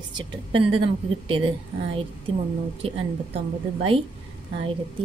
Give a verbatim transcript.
വെച്ചിട്ട് ഇപ്പം എന്താ നമുക്ക് കിട്ടിയത് ആയിരത്തി മുന്നൂറ്റി അൻപത്തൊമ്പത് ബൈ ആയിരത്തി